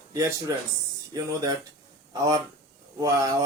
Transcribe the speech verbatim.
Dear students, you know that our our